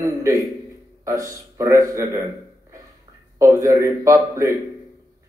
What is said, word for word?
Day as President of the Republic